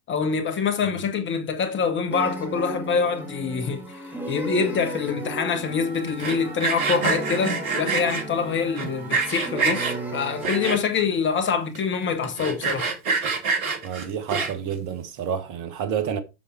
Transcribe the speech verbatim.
او ان يبقى في مثلا مشاكل بين الدكاتره وبين بعض، فكل واحد بقى يقعد ي- يب- يبدع في الامتحان عشان يثبت مين التاني اقوى وحاجات كده، في الاخر يعني الطلبه هي اللي بتسيب في النص. فكل دي مشاكل اصعب بكتير ان هم يتعصبوا بصراحه. ما دي حصل جدا الصراحة، يعني لحد دلوقتي أنا